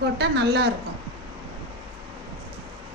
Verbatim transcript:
போட்டால் நல்லா இருக்கும்.